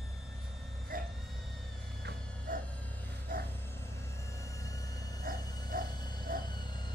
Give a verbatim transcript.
(no speech)